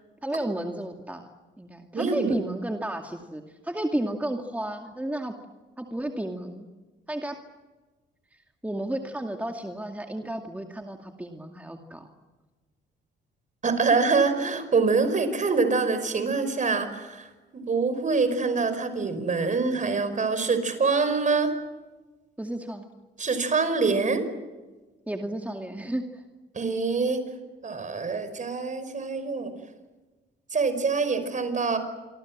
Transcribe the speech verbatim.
它没有门这么大，应该它可以比门更大。其实它可以比门更宽，但是它它不会比门，它应该我们会看得到情况下，应该不会看到它比门还要高。我们会看得到的情况下，不会看到它比门还要高，是窗吗？不是窗，是窗帘？也不是窗帘。诶，呃，家家用，在家也看到。